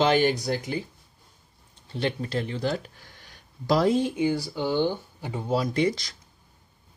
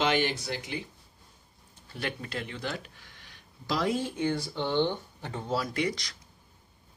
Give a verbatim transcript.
Pi exactly? Let me tell you that pi is a advantage